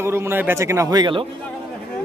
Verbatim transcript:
গরু মনে হয় বেচা কেনা হয়ে গেল।